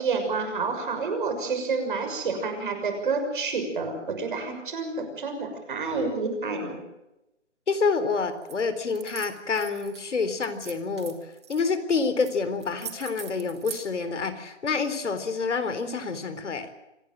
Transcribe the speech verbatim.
眼光好好，因为我其实蛮喜欢他的歌曲的，我觉得他真的真的太厉害了。其实我我有听他刚去上节目，应该是第一个节目吧，他唱那个永不失联的爱那一首，其实让我印象很深刻诶。